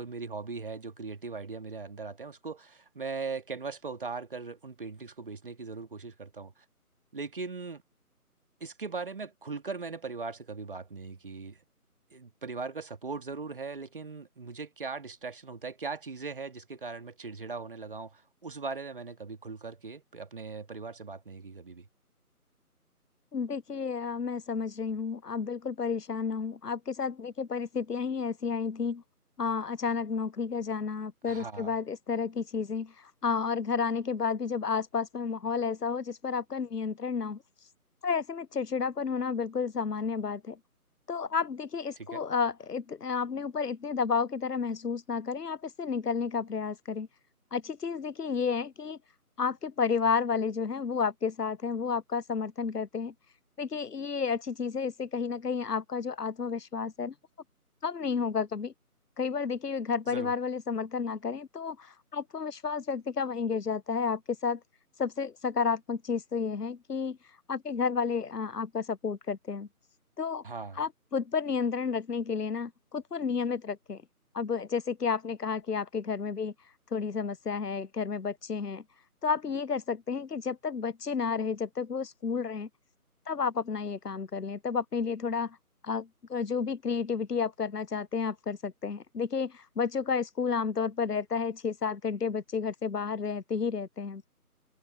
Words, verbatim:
मेरी हॉबी है, जो क्रिएटिव आइडिया मेरे अंदर आते हैं, उसको मैं कैनवास पे उतार कर उन पेंटिंग्स को बेचने की ज़रूर कोशिश करता हूँ। लेकिन इसके बारे में खुलकर मैंने परिवार से कभी बात नहीं की। अ, परिवार का सपोर्ट ज़रूर है, लेकिन मुझे क्या डिस्ट्रैक्शन होता है, क्या चीज़ें हैं जिसके कारण मैं चिड़चिड़ा होने लगा हूँ, उस बारे में मैंने कभी खुल कर के अपने परिवार से बात नहीं की कभी भी। देखिए अ, मैं समझ रही हूँ, आप बिल्कुल परेशान ना हों। आपके साथ देखिए परिस्थितियाँ ही ऐसी आई थीं अ, अचानक नौकरी का जाना, फिर उसके हाँ, बाद इस तरह की चीज़ें अ, और घर आने के बाद भी जब आस-पास में माहौल ऐसा हो जिस पर आपका नियंत्रण ना हो, तो ऐसे में चिड़चिड़ापन होना बिल्कुल सामान्य बात है। तो आप देखिए ठीक इसको है। अ, इत अपने ऊपर इतने दबाव की तरह महसूस ना करें, आप इससे निकलने का प्रयास करें। अच्छी चीज़ देखिए ये है कि आपके परिवार वाले जो हैं, वो आपके साथ हैं, वो आपका समर्थन करते हैं। देखिए, ये अच्छी चीज़ है, इससे कहीं न कहीं आपका जो आत्मविश्वास है ना, वो कम नहीं होगा कभी। कई बार देखिए ज़रूर। घर-परिवार वाले समर्थन ना करें, तो आत्मविश्वास व्यक्ति का वहीं गिर जाता है आपके साथ। सबसे सकारात्मक चीज़ तो ये है कि आपके घर वाले अ, आपका सपोर्ट करते हैं। तो हाँ, आप खुद पर नियंत्रण रखने के लिए ना, खुद को नियमित रखें। अब जैसे कि आपने कहा कि आपके घर में भी थोड़ी समस्या है, घर में बच्चे हैं, तो आप ये कर सकते हैं कि जब तक बच्चे ना रहें, जब तक वो स्कूल रहें, तब आप अपना ये काम कर लें, तब अपने लिए थोड़ा अ, क जो भी क्रिएटिविटी आप करना चाहते हैं, आप कर सकते हैं। देखिए, बच्चों का स्कूल आमतौर पर रहता है छह सात घंटे बच्चे घर से बाहर रहते ही रहते हैं।